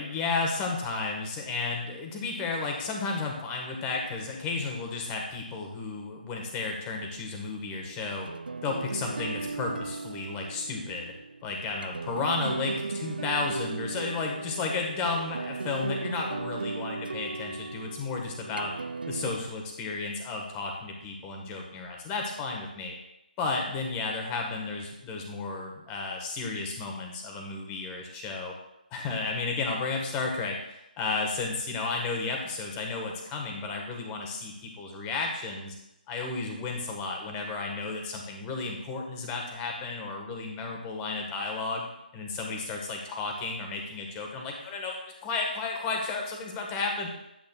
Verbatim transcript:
Yeah, sometimes. And to be fair, like sometimes I'm fine with that because occasionally we'll just have people who, when it's their turn to choose a movie or show, they'll pick something that's purposefully like stupid. Like, I don't know, Piranha Lake two thousand or something, like just like a dumb film that you're not really wanting to pay attention to. It's more just about the social experience of talking to people and joking around. So that's fine with me. But then, yeah, there have been those, those more uh, serious moments of a movie or a show. I mean, again, I'll bring up Star Trek uh, since, you know, I know the episodes, I know what's coming, but I really want to see people's reactions. I always wince a lot whenever I know that something really important is about to happen or a really memorable line of dialogue, and then somebody starts like talking or making a joke, and I'm like, no, no, no, quiet, quiet, quiet, shut up, something's about to happen.